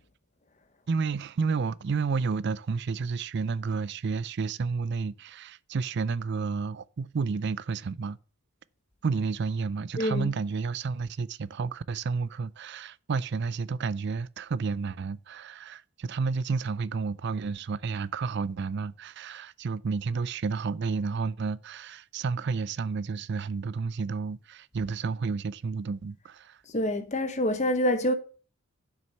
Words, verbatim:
因为因为我因为我有的同学就是学那个学学生物类，就学那个护护理类课程嘛，护理类专业嘛，就他们嗯，感觉要上那些解剖课、生物课、化学那些都感觉特别难，就他们就经常会跟我抱怨说，哎呀，课好难啊，就每天都学的好累，然后呢，上课也上的就是很多东西都有的时候会有些听不懂。对，但是我现在就在纠